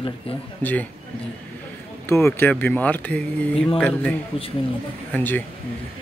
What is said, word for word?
लड़के जी जी। तो क्या बीमार थे? बीमार पहले कुछ भी नहीं था। हाँ जी।